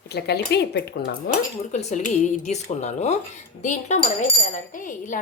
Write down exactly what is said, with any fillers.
ఇట్లా కలిపి పెట్టుకున్నాము. మురుకులు సులిగి ఇది తీసుకున్నాను. దీంట్లో మనం ఏం చేయాలంటే ఇలా